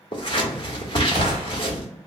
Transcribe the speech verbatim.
(no speech)